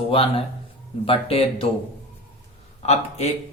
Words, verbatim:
One बटे दो। अब एक